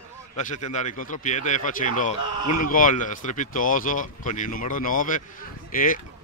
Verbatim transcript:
lasciati andare in contropiede facendo un gol strepitoso con il numero nove e